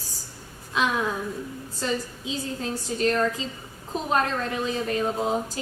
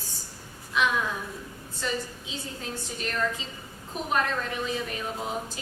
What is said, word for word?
Um, so easy things to do are keep cool water readily available. Take